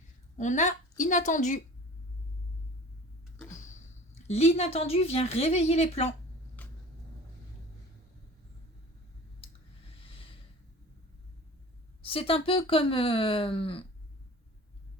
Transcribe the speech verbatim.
On a inattendu. L'inattendu vient réveiller les plans. C'est un peu comme... Euh,